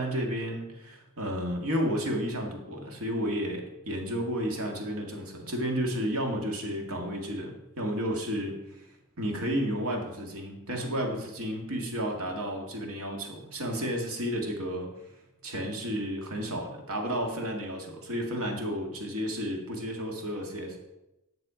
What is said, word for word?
在这边，呃，因为我是有意向读博的，所以我也研究过一下这边的政策。这边就是要么就是岗位制的，要么就是你可以引用外部资金，但是外部资金必须要达到这边的要求。像 C S C 的这个钱是很少的，达不到芬兰的要求，所以芬兰就直接是不接收所有 C S C。